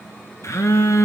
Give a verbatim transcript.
(no speech)